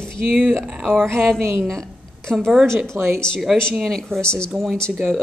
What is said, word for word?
If you are having convergent plates, your oceanic crust is going to go